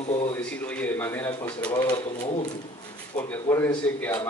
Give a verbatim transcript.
No puedo decir, oye, de manera conservadora tomo uno, porque acuérdense que a